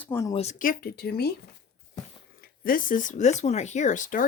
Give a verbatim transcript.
one was gifted to me. This is this one right here started